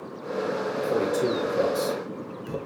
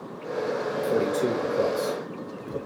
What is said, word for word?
forty-two, that's